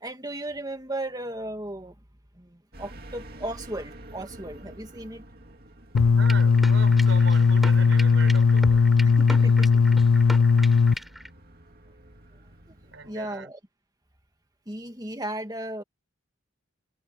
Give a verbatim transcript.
And do you remember uh, Octo- Oswald? Oswald, have you seen it? Ah, oh, come on, who doesn't remember Doctor Who? And Yeah, uh, he he had a